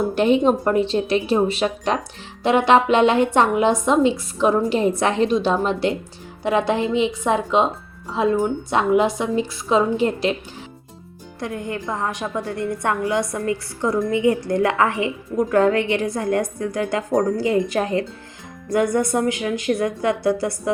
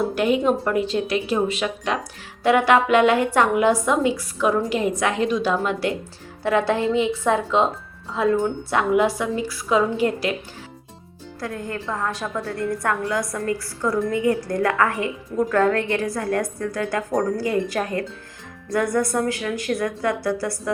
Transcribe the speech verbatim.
कोणत्याही कंपनीचे ते घेऊ शकता। तर आता आपल्याला हे चांगलं असं मिक्स करून घ्यायचं आहे दुधामध्ये। तर आता हे मी एकसारखं हलवून चांगलं असं मिक्स करून घेते। तर हे पहा अशा पद्धतीने चांगलं असं मिक्स करून मी घेतलेलं आहे। गुठळ्या वगैरे झाल्या असतील तर त्या फोडून घ्यायच्या आहेत। जसजसं मिश्रण शिजत जातं तसं